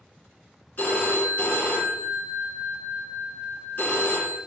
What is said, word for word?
(no speech)